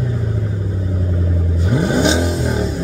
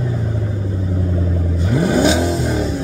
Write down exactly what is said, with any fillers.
(no speech)